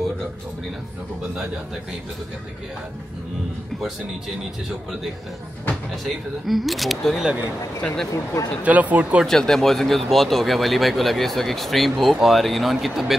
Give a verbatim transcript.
और अपनी ना ना को बंदा जाता है कहीं पे तो कहते कि यार ऊपर से नीचे नीचे से ऊपर देखता है, ऐसे ही फिर भूख तो नहीं लगे, चलते फूड कोर्ट। चलो फूड कोर्ट चलते हैं बॉयज एंड गर्ल्स, बहुत हो गया। वली भाई को लग रही है इस वक्त एक्सट्रीम भूख और यू नो उनकी तबीयत